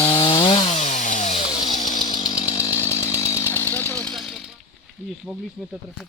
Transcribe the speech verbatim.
Widzisz, mogliśmy to trochę